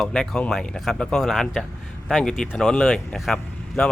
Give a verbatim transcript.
แลกของใหม่นะครับแล้วก็ร้านจะตั้งอยู่ติดถนนเลยนะครับ